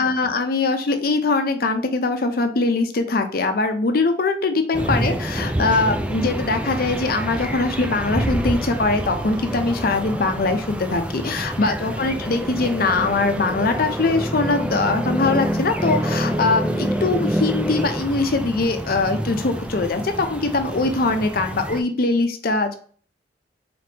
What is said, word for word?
আ আমি আসলে এই ধরনের গানটা কিন্তু আমার সবসময় প্লেলিস্টে থাকে। আবার মুডের উপরও একটু ডিপেন্ড করে। আ যেটা দেখা যায় যে আমার যখন আসলে বাংলা শুনতে ইচ্ছা করে তখন কিন্তু আমি সারাদিন বাংলায় শুনতে থাকি। বা যখন একটু দেখি যে না আমার বাংলাটা আসলে শোনা দ ভালো লাগছে না তো আ একটু হিন্দি বা ইংলিশের দিকে আ একটু ঝোঁক চলে যাচ্ছে তখন কিন্তু আমি ওই ধরনের গান বা ওই প্লেলিস্টটা